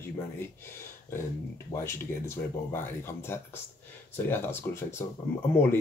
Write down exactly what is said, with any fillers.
humanity, and why should you get in this way about without any context? So yeah, that's a good thing. So I'm, I'm more